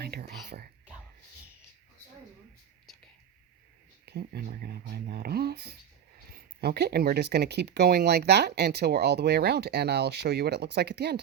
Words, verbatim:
Find her offer. Go. Sorry, Mom. It's okay. Okay, and we're going to bind that off. Okay, and we're just going to keep going like that until we're all the way around, and I'll show you what it looks like at the end.